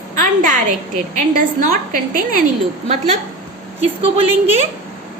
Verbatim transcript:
Undirected and does not contain any loop, मतलब किसको बोलेंगे?